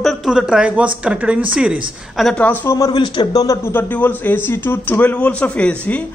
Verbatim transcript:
through the track was connected in series, and the transformer will step down the two hundred thirty volts A C to twelve volts of A C.